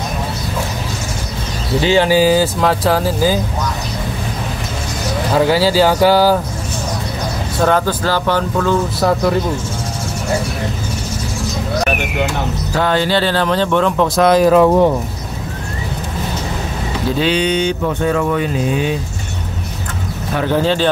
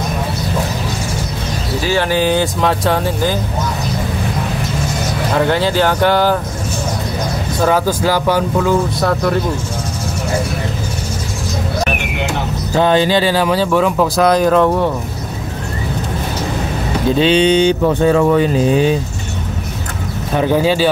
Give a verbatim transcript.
Jadi Yanis macan ini harganya di angka seratus delapan puluh satu ribu. Nah, ini ada yang namanya burung Poksai Rowo. Jadi Poksai Rowo ini harganya di